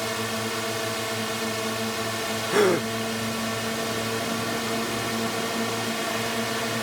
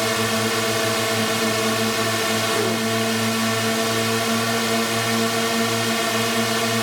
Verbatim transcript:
(no speech)